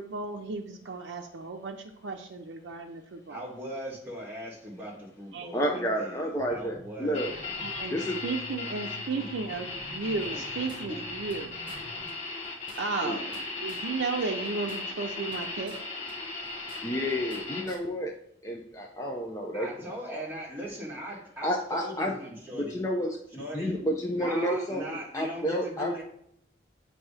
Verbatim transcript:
Bowl, he was gonna ask a whole bunch of questions regarding the fruit bowl. I was gonna ask about the fruit bowl. Unc got it. Unc like that. Look. And this speaking is... and speaking of you, speaking of you, um, did you know that you were supposed to be my pick? Yeah, you know what? And I, I don't know. That I told, and I listen. I, I, I, I, I but you know what's? Shorty, but you want to know something? Not, I felt, I,